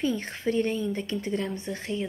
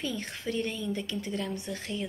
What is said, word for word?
Quem referir ainda que integramos a rede